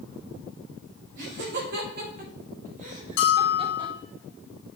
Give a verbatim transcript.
(no speech)